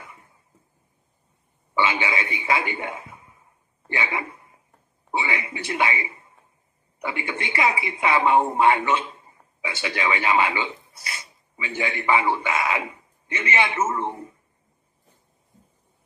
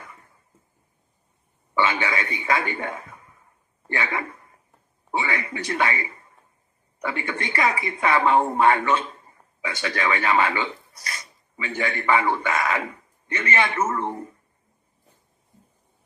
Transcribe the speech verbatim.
Melanggar etika tidak. Ya kan? Boleh mencintai. Tapi ketika kita mau manut, bahasa Jawanya manut, menjadi panutan, dilihat dulu